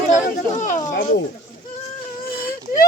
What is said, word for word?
বাবু